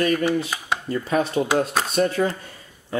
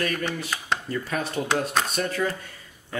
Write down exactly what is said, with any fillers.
Savings, your pastel dust, et cetera.